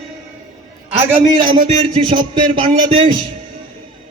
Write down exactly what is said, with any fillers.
আগামীর আমাদের যে স্বপ্নের বাংলাদেশ,